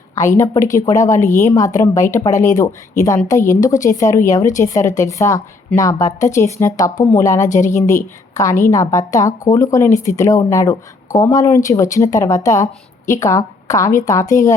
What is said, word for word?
అయినప్పటికీ కూడా వాళ్ళు ఏమాత్రం బయటపడలేదు. ఇదంతా ఎందుకు చేశారు, ఎవరు చేశారో తెలుసా? నా భర్త చేసిన తప్పు మూలాన జరిగింది. కానీ నా భర్త కోలుకోలేని స్థితిలో ఉన్నాడు. కోమాలో నుంచి వచ్చిన తర్వాత ఇక కావ్య తాతయ్య గారు